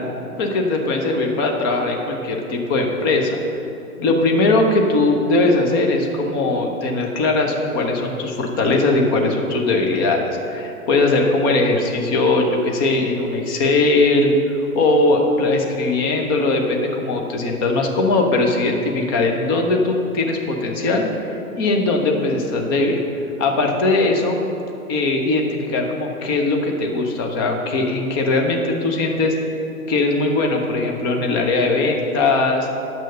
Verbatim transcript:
Pues que te pueden servir para trabajar en cualquier tipo de empresa. Lo primero que tú debes hacer es como tener claras cuáles son tus fortalezas y cuáles son tus debilidades. Puedes hacer como el ejercicio, yo qué sé, en un Excel o pla- escribiéndolo, depende cómo te sientas más cómodo, pero sí identificar en dónde tú tienes potencial y en dónde pues estás débil. Aparte de eso, eh, identificar como qué es lo que te gusta, o sea, qué, en qué realmente tú sientes que eres muy bueno, por ejemplo, en el área de ventas